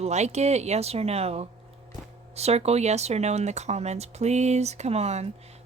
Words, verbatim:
like it? Yes or no? Circle yes or no in the comments, please. Come on.